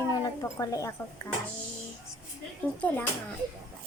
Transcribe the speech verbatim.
May nagpakulay ako guys. Ito lang ha.